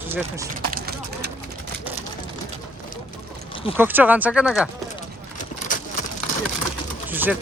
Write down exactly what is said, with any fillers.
yüz yetmiş. Bu kokça qancha ekan aka? yüz yetmiş.